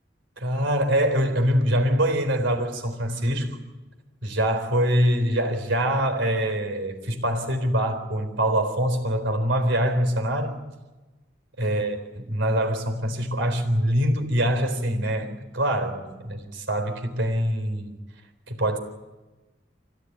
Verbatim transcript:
Cara, é, eu, eu me- já me banhei nas águas de São Francisco, já foi, já, já é, fiz passeio de barco em Paulo Afonso quando eu estava numa viagem missionária, nas águas de São Francisco. Acho lindo e acho assim, né? Claro, a gente sabe que tem, que pode.